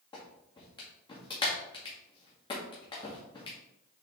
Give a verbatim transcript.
(no speech)